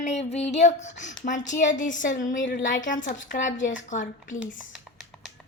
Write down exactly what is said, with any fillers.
ఈ వీడియో మంచిగా తీస్తారు, మీరు లైక్ అండ్ సబ్స్క్రైబ్ చేసుకోవాలి ప్లీజ్.